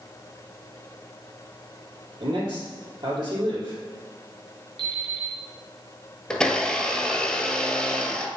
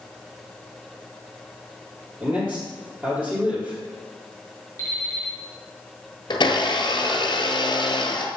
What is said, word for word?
And next, how does he live?